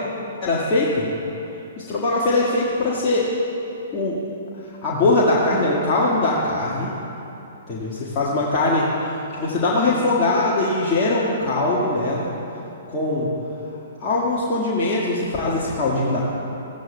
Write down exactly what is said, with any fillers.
era feito, o estrogonofe era feito para ser o, a borra da carne, é o caldo da carne, entendeu? Você faz uma carne que você dá uma refogada e gera um caldo nela, com alguns condimentos e faz esse caldinho da